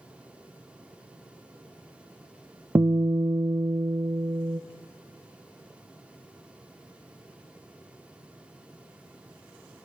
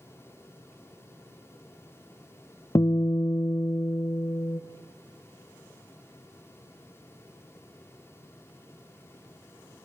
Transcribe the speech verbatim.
(no speech)